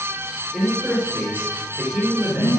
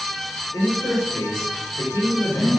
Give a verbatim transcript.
In the third case, the heating event